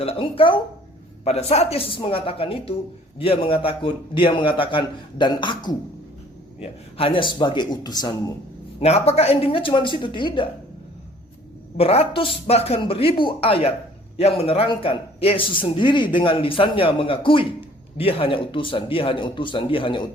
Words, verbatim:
adalah engkau. Pada saat Yesus mengatakan itu, dia mengatakan, dia mengatakan dan aku, ya, hanya sebagai utusanmu. Nah, apakah endingnya cuma di situ? Tidak. Beratus bahkan beribu ayat yang menerangkan Yesus sendiri dengan lisannya mengakui dia hanya utusan, dia hanya utusan, dia hanya utusan.